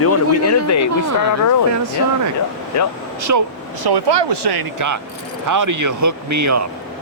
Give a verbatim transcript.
doing it. We innovate. We start out early. Panasonic. Yeah, yeah, yeah. So, so if I was saying, God, how do you hook me up?